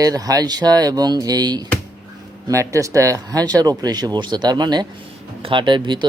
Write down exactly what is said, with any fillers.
এর হাইসা এবং এই ম্যাট্রেসটা হাইসার ওপরে এসে বসছে, তার মানে খাটের ভিতর